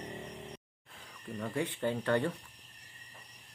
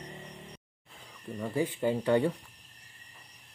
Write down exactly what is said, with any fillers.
Okay na guys, kain tayo.